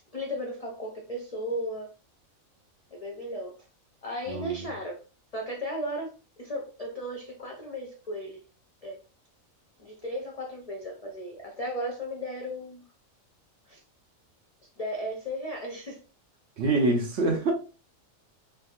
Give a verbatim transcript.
Pra ele também não ficar com qualquer pessoa. É bem melhor. Aí Hum. deixaram. Só que até agora, isso, eu tô acho que quatro meses com ele. É. De três a quatro meses a fazer. Até agora só me deram de- é, cem reais. Que isso?